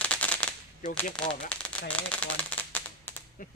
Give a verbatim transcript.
โจเก็บออกละใส่ไอ้คอน